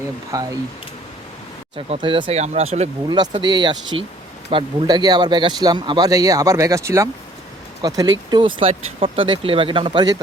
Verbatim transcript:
ভাই আচ্ছা কথাই যাচ্ছে আমরা আসলে ভুল রাস্তা দিয়েই আসছি, বাট ভুলটা গিয়ে আবার ব্যাগ আসছিলাম, আবার যাইয়ে আবার ব্যাগ আসছিলাম। কথা একটু স্লাইড পথটা দেখলে বাকিটা আমরা পারে যেতাম।